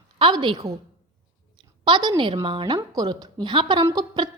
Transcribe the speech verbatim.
अब देखो, पद निर्माणम कुरुत, यहाँ पर हमको